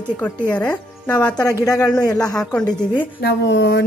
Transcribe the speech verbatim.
ಕೊಟ್ಟಿದ್ದಾರೆ. ನಾವು ಆ ತರ ಗಿಡಗಳನ್ನು ಎಲ್ಲ ಹಾಕೊಂಡಿದೀವಿ. ನಾವು